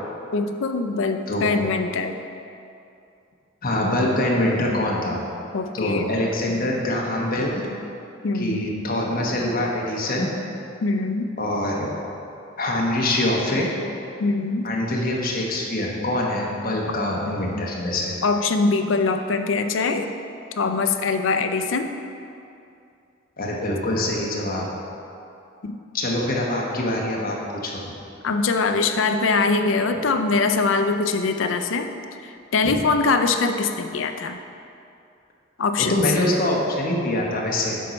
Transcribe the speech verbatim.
देखो, बल्ब तो का इन्वेंटर। हाँ, बल्ब का इन्वेंटर कौन था? तो ओके। अलेक्जेंडर ग्राहम बेल, कि हम्म। थॉमस एल्वा एडिसन, हम्म। और Henry श्योफ्रे hmm. And William Shakespeare, कौन है बल्ब का इन्वेंटर में से? ऑप्शन बी को लॉक कर दिया जाए, थॉमस एल्वा एडिसन। अरे बिल्कुल सही जवाब। चलो फिर अब आपकी बारी, अब आप पूछो। अब जब आविष्कार पे आ ही गए हो तो अब मेरा सवाल भी कुछ इसी तरह से, टेलीफोन का आविष्कार किसने किया था? वो तो ऑप्शंस। मैंने उसका ऑप्शन ही दिया था वैसे।